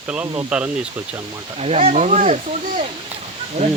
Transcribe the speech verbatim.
పిల్లలు అవుతారని తీసుకొచ్చా అనమాట.